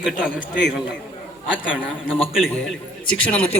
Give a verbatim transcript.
ಕಟ್ಟಾಗಷ್ಟೇ ಇರಲ್ಲ. ಆದ ಕಾರಣ ನಮ್ಮ ಮಕ್ಕಳಿಗೆ ಶಿಕ್ಷಣ ಮತ್ತೆ